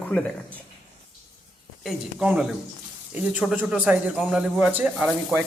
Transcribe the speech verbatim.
খুলে দেখাচ্ছি। এই যে কমলা লেবু, এই যে ছোট ছোট সাইজের কমলা লেবু আছে, আর আমি কয়েক